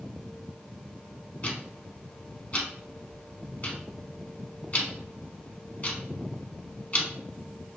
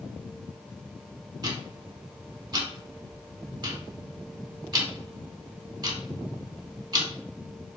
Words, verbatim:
(no speech)